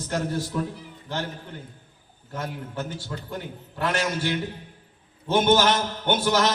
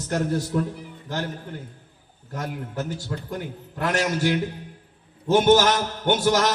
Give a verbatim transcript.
నమస్కారం చేసుకోండి. గాలి ముక్కుని గాలిని బంధించి పట్టుకొని ప్రాణాయామం చేయండి. ఓం భువః ఓం శుభః